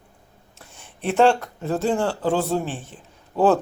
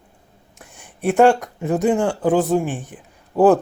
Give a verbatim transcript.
І так людина розуміє, от